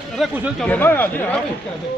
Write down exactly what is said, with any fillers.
अरे कुछ चलो ना